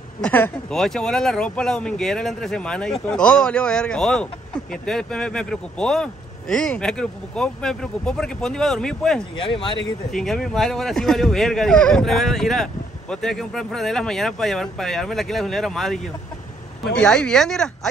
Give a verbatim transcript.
Todo hecho bola la ropa, la dominguera, la entre semana y todo. Todo valió verga. Todo. Y entonces me, me preocupó. ¿Y? Me preocupó, me preocupó porque ¿por dónde iba a dormir, pues? Chingué a mi madre, dijiste. Chingué a mi madre, ahora sí valió verga. Dije, compré, ir a, voy a tener que comprar franelas mañana para, llevar, para llevármela aquí a la junera más, dije. Y ahí bien, mira.